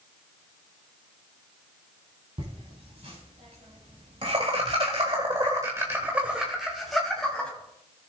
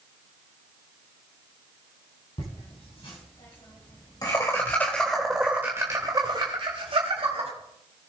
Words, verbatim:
(no speech)